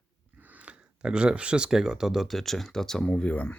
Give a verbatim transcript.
Także wszystkiego to dotyczy, to co mówiłem.